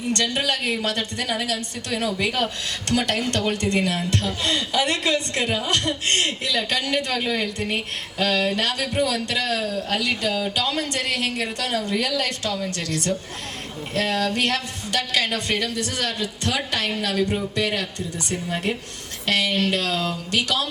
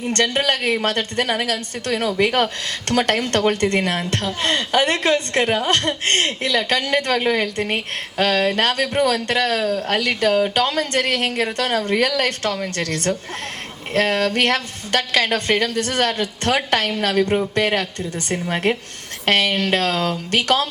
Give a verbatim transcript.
ಇನ್ನು ಜನರಲ್ ಆಗಿ ಮಾತಾಡ್ತಿದ್ದೆ, ನನಗೆ ಅನಿಸ್ತಿತ್ತು ಏನೋ ಬೇಗ ತುಂಬ ಟೈಮ್ ತೊಗೊಳ್ತಿದ್ದೀನ ಅಂತ. ಅದಕ್ಕೋಸ್ಕರ ಇಲ್ಲ, ಖಂಡಿತವಾಗ್ಲೂ ಹೇಳ್ತೀನಿ, ನಾವಿಬ್ಬರು ಒಂಥರ ಅಲ್ಲಿ ಟಾಮ್ ಆ್ಯಂಡ್ ಜೆರಿ ಹೆಂಗಿರುತ್ತೋ ನಾವು real life Tom and ಜೆರೀಸು. We have that kind of freedom. This is our third time ನಾವಿಬ್ಬರು ಪೇರ್ ಆಗ್ತಿರೋದು ಸಿನಿಮಾಗೆ. And we com